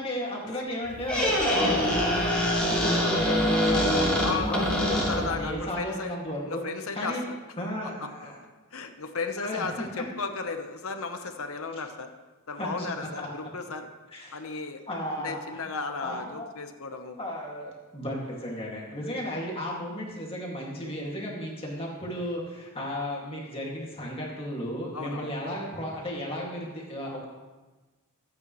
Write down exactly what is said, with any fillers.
అప్పుడకి ఏమంటే ఫ్రెండ్స్ అయితే అసలు చెప్పుకోకలేదు. సార్ నమస్తే సార్, ఎలా ఉన్నారు సార్, సార్ బాగున్నారా సార్, గ్రూప్ లో సార్ అని అంటే చిన్నగా అలా జోక్స్ వేసుకోవడము. బట్ నిజంగానే నిజంగా ఆ మూమెంట్స్ నిజంగా మంచివి. నిజంగా మీ చిన్నప్పుడు ఆ మీకు జరిగిన సంఘటనలు మిమ్మల్ని ఎలా అంటే ఎలా మీరు